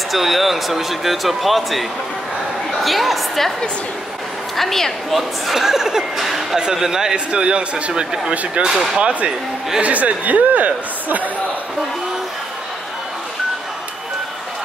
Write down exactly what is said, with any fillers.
Still young, so we should go to a party. Yes, definitely. I mean, what? I said the night is still young, so should we, we should go to a party. Yeah. And she said yes.